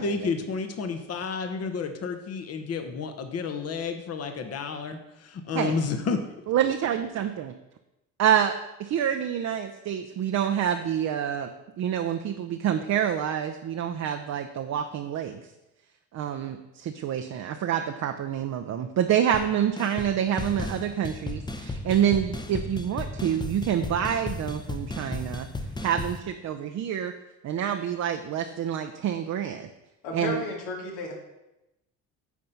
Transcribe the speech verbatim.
I think in twenty twenty-five, you're going to go to Turkey and get one, uh, get a leg for like a dollar. Um, hey, so. Let me tell you something. Uh, here in the United States, we don't have the, uh, you know, when people become paralyzed, we don't have like the walking legs um, situation. I forgot the proper name of them, but they have them in China. They have them in other countries. And then if you want to, you can buy them from China, have them shipped over here, and that'll be like less than like ten grand. Apparently and, in Turkey, they